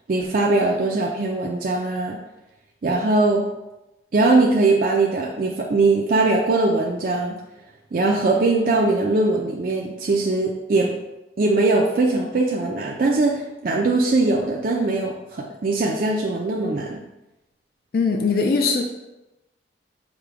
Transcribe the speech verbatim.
你发表了多少篇文章啊，然后，然后你可以把你的你发你发表过的文章，然后合并到你的论文里面，其实也也没有非常非常的难，但是难度是有的，但是没有很你想象中的那么难。嗯，你的意思